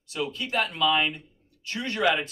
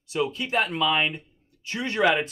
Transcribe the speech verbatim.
So keep that in mind. Choose your attitude.